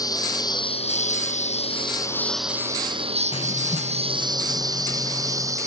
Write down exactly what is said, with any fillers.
(no speech)